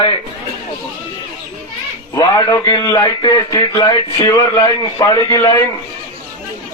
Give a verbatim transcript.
वार्डों की लाइटें, स्ट्रीट लाइट, सीवर लाइन, पानी की लाइन